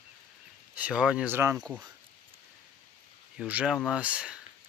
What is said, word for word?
Сьогодні зранку. І вже у нас